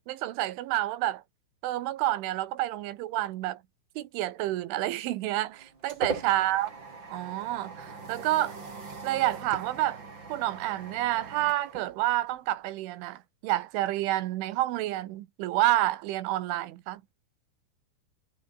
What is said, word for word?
นึกสงสัยขึ้นมาว่าแบบเออเมื่อก่อนเนี่ยเราก็ไปโรงเรียนทุกวันแบบขี้เกียจตื่นอะไรอย่างเงี้ยตั้งแต่เช้าอ๋อแล้วก็เลยอยากถามว่าแบบคุณอ๋อมแอมเนี่ยถ้าเกิดว่าต้องกลับไปเรียนอะอยากจะเรียนในห้องเรียนหรือว่าเรียนออนไลน์คะ